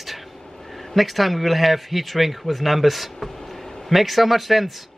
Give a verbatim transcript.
Next time we will have heat shrink with numbers. Makes so much sense.